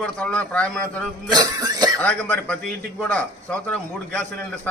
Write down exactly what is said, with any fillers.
త్వరలో ప్రారంభం జరుగుతుంది. అలాగే మరి ప్రతి ఇంటికి కూడా సంవత్సరం మూడు గ్యాస్ సిలిండర్లు